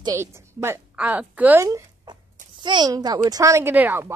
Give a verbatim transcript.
date, but a good thing that we're trying to get it out by.